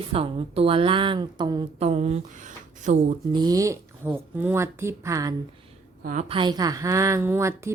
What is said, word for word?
สองตัวล่างตรงตรงสูตรนี้หกงวดที่ผ่านขออภัยค่ะห้างวดที่